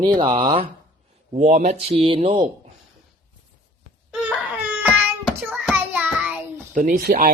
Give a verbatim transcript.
นี่เหรอ War Machine ลูกมันช่วยอะไรตัวนี้ชื่อ